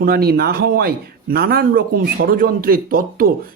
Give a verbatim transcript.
শুনানি না হওয়ায় নানান রকম ষড়যন্ত্রের তত্ত্ব